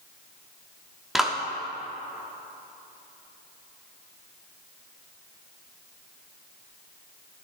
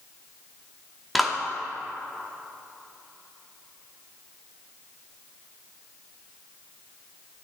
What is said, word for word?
(no speech)